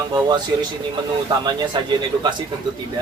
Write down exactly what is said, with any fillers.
Bahwa series ini menu utamanya sajian edukasi tentu tidak.